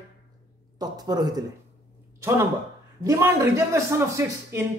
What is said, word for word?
तत्पर होते। छह number demand reservation of seats in